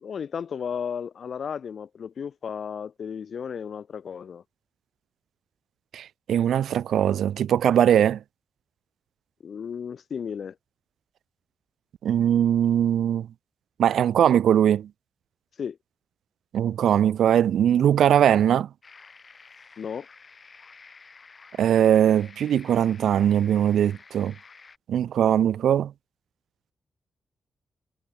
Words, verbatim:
ogni tanto va alla radio, ma per lo più fa televisione e un'altra cosa. E un'altra cosa, tipo cabaret? Mm, simile. Mm, ma è un comico lui? Sì, Un comico, è Luca Ravenna? no, Eh, più di quaranta anni abbiamo detto. Un comico.